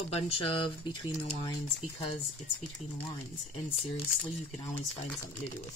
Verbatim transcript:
a bunch of between the lines because it's between the lines, and seriously, you can always find something to do with